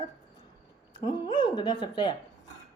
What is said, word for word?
อืมก็น่าแซ่บ